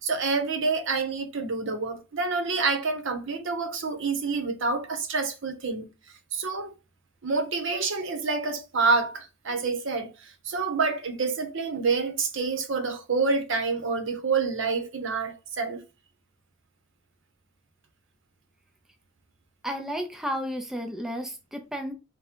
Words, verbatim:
So every day I need to do the work. Then only I can complete the work so easily without a stressful thing. So motivation is like a spark, as I said. So, but discipline where it stays for the whole time or the whole life in ourself. I like how you said less depend